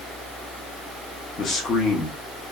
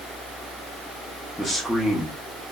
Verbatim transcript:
The screen